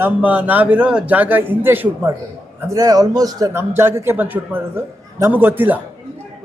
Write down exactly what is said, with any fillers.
ನಮ್ಮ ನಾವಿರೋ ಜಾಗ ಹಿಂದೆ ಶೂಟ್ ಮಾಡಿರೋದು, ಅಂದರೆ ಆಲ್ಮೋಸ್ಟ್ ನಮ್ಮ ಜಾಗಕ್ಕೆ ಬಂದು ಶೂಟ್ ಮಾಡೋದು, ನಮಗೆ ಗೊತ್ತಿಲ್ಲ.